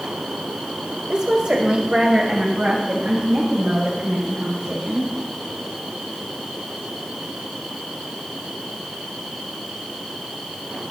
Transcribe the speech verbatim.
This was certainly rather an abrupt and unconnected mode of commencing conversation.